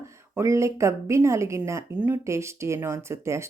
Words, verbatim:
ಒಳ್ಳೆ ಕಬ್ಬಿನ ಹಾಲಿಗಿನ್ನ ಇನ್ನೂ ಟೇಸ್ಟಿ ಏನೋ ಅನಿಸುತ್ತೆ. ಅಷ್ಟು